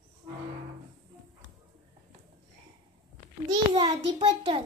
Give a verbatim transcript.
These are the petals.